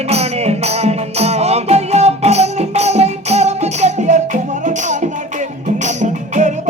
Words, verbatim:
நானே நானண்ணா பழனி மலை பரம கட்டியார் குமரன் நாட்டே நன்னன் பெருப